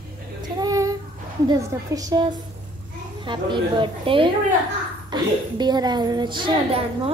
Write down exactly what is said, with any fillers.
Ta-da! There's the fishes. Happy birthday, dear Arachna and Anmol.